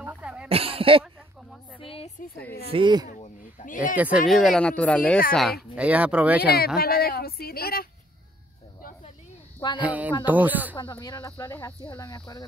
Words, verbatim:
gusta ver las mariposas, cómo se ve. Sí, sí, se ve. Sí, mira, es que se vive la naturaleza. Crucita, ellas aprovechan. Mira, el palo de crucita. Mira. Cuando, cuando, miro, cuando miro las flores así, solo me acuerdo